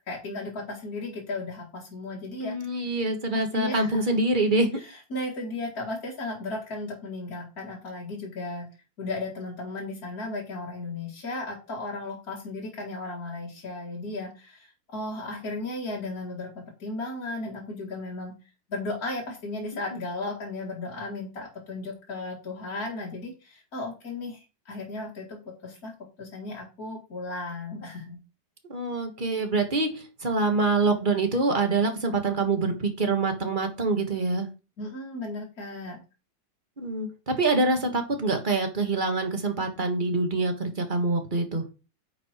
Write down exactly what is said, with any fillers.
Kayak tinggal di kota sendiri kita udah hafal semua, jadi ya Iya, serasa pastinya kampung sendiri deh. nah itu dia Kak, pastinya sangat berat kan untuk meninggalkan, apalagi juga udah ada teman-teman di sana baik yang orang Indonesia atau orang lokal sendiri kan yang orang Malaysia. Jadi ya, oh akhirnya ya dengan beberapa pertimbangan dan aku juga memang berdoa ya pastinya di saat galau kan ya, berdoa minta petunjuk ke Tuhan. Nah jadi, oh oke nih, akhirnya waktu itu putuslah keputusannya aku pulang. Oke, berarti selama lockdown itu adalah kesempatan kamu berpikir mateng-mateng gitu ya? Mhm, bener Kak. Mmm, tapi ada rasa takut nggak kayak kehilangan kesempatan di dunia kerja kamu waktu itu?